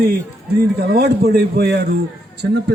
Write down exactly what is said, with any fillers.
దీనికి అలవాటు పడిపోయారు. చిన్న